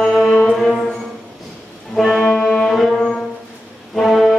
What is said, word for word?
(no speech)